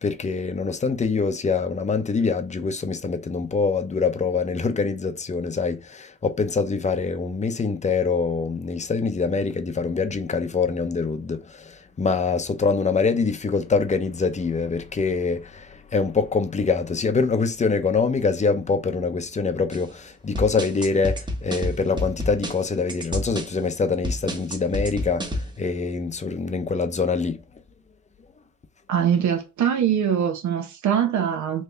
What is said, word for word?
perché nonostante io sia un amante di viaggi, questo mi sta mettendo un po' a dura prova nell'organizzazione, sai? Ho pensato di fare un mese intero negli Stati Uniti d'America e di fare un viaggio in California on the road, ma sto trovando una marea di difficoltà organizzative perché è un po' complicato, sia per una questione economica, sia un po' per una questione proprio di cosa vedere, eh, per la quantità di cose da vedere. Non so se tu sei mai stata negli Stati Uniti d'America e in, so- in quella zona lì. Ah, in realtà io sono stata